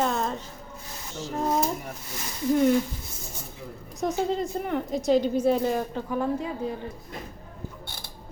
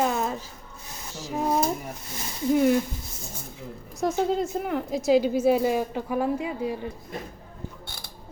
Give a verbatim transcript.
সাত হুম শশা করেছে না এই চাইটি ভিজাইলে একটা খলান দিয়া দিয়ে